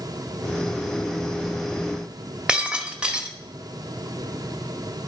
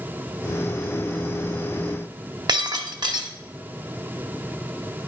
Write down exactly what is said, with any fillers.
(no speech)